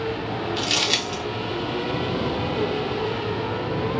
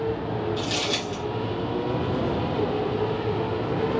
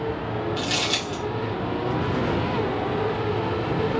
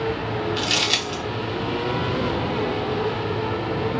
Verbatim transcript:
(no speech)